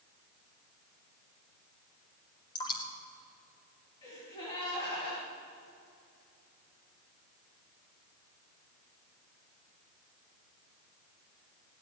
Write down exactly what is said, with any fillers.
(no speech)